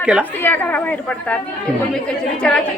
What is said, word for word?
केला स्त्रिया घराबाहेर पडतात एकमेकांची विचाराची